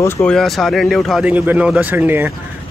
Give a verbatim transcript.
उसको यहाँ सारे अंडे उठा देंगे, नौ दस अंडे हैं।